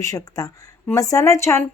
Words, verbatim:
शकता. मसाला छान